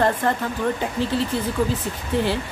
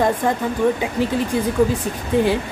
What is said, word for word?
साथ साथ हम थोड़े टेक्निकली चीज़ों को भी सीखते हैं।